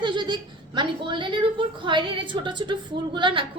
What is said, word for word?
যদি মানে গোল্ডেনের উপর খয়েরির ছোট ছোট ফুলগুলো না